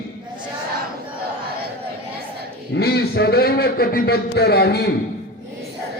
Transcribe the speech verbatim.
मी सदैव कटिबद्ध राहीन